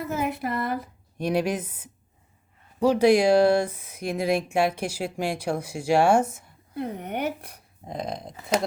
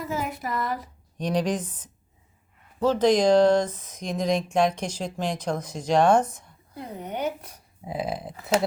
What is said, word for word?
Arkadaşlar. Yine biz buradayız. Yeni renkler keşfetmeye çalışacağız. Evet. Evet. Hadi